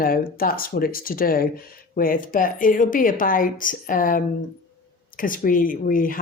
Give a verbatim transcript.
know, that's what it's to do with. But it'll be about, um, because we, we